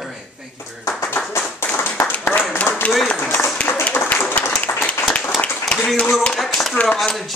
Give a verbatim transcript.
All right, thank you very much. All right, Mark Williams. Getting a little extra on the